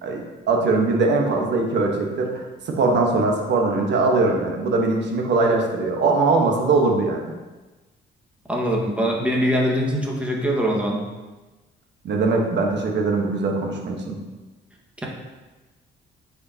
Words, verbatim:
Atıyorum günde en fazla iki ölçektir. Spordan sonra, spordan önce alıyorum yani. Bu da benim işimi kolaylaştırıyor. O- Ama olmasa da olurdu yani. Anladım. Bana, beni bilgilendirdiğin için çok teşekkür ederim o zaman. Ne demek? Ben teşekkür ederim bu güzel konuşma için.